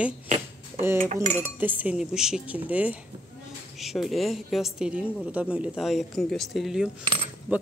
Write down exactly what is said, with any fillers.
Ee, bunun da deseni bu şekilde. Şöyle göstereyim. Burada böyle daha yakın gösteriliyor. Bak